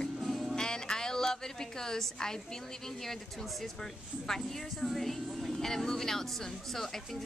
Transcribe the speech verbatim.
and I love it because I've been living here in the Twin Cities for five years already, and I'm moving out soon. So I think